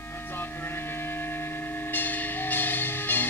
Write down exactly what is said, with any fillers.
That's off the record.